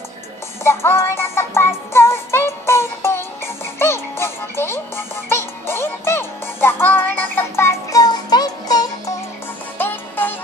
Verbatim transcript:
The horn on the bus goes beep, beep, beep. Beep, beep, beep. Beep, beep, beep. The horn on the bus goes beep, beep, beep.